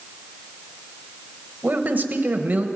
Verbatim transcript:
We've been speaking of milk